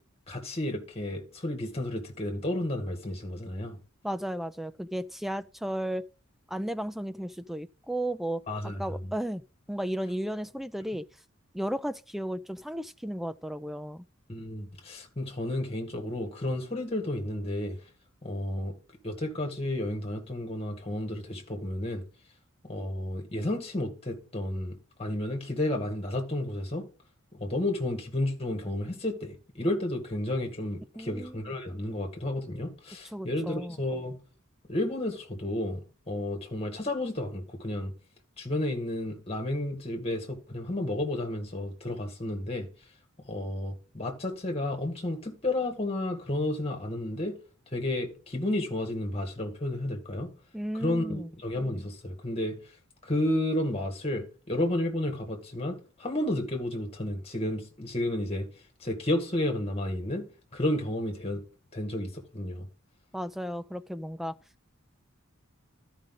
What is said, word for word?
같이 이렇게 소리 비슷한 소리를 듣게 되면 떠오른다는 말씀이신 거잖아요. 맞아요, 맞아요. 그게 지하철 안내방송이 될 수도 있고, 뭐, 아까, 맞아요. 에, 뭔가 이런 일련의 소리들이 여러 가지 기억을 좀 상기시키는 것 같더라고요. 음, 그럼 저는 개인적으로 그런 소리들도 있는데, 어, 그 여태까지 여행 다녔던 거나 경험들을 되짚어 보면은, 어, 예상치 못했던 아니면은 기대가 많이 낮았던 곳에서 어, 너무 좋은 기분 좋은 경험을 했을 때, 이럴 때도 굉장히 좀 기억이 음, 강렬하게 남는 것 같기도 하거든요. 그쵸, 예를 그쵸. 들어서 일본에서 저도 어, 정말 찾아보지도 않고 그냥 주변에 있는 라멘집에서 그냥 한번 먹어보자 하면서 들어갔었는데 어, 맛 자체가 엄청 특별하거나 그러지는 않았는데 되게 기분이 좋아지는 맛이라고 표현을 해야 될까요? 그런 음, 적이 한 번 있었어요. 근데 그런 맛을 여러 번 일본을 가봤지만 한 번도 느껴보지 못하는 지금 지금은 이제 제 기억 속에만 남아 있는 그런 경험이 되어, 된 적이 있었거든요. 맞아요. 그렇게 뭔가